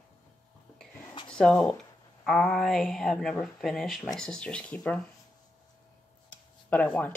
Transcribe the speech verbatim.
So, I have never finished My Sister's Keeper, but I want